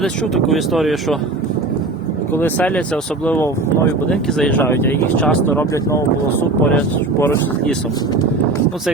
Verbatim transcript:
Десь чув таку історію, що коли селяться, особливо в нові будинки заїжджають, а їх часто роблять нову полосу поруч з лісом. Ну, це